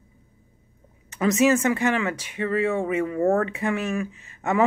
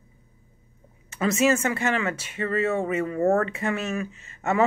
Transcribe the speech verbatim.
I'm seeing some kind of material reward coming. I'm